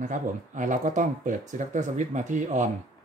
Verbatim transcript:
นะครับผมเราก็ต้องเปิด selector switch มาที่ on